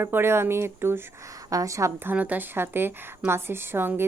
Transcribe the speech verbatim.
তারপরেও আমি একটু সাবধানতার সাথে মাছের সঙ্গে